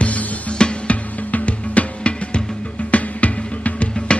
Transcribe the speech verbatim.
(no speech)